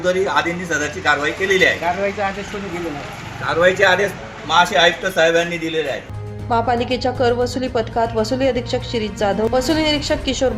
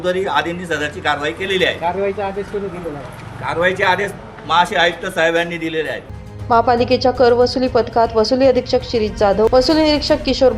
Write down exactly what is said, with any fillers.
तरी आधींनी सदरची कारवाई केलेली आहे. कारवाईचे आदेश कोणी दिलेले आहेत? कारवाईचे आदेश महाशय आयुक्त साहेबांनी दिलेले आहेत. महापालिकेच्या कर वसुली पथकात वसुली अधीक्षक शिरीष जाधव, वसुली निरीक्षक किशोर